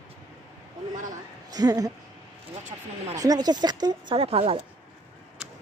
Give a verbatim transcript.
On numara lan. Allah çarpsın on numara. Şundan iki sıktı, sadece parladı.